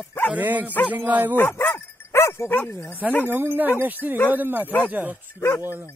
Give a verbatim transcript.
Ne sizin kaybı. Senin ömründen geçtiğini gördüm ben Taca.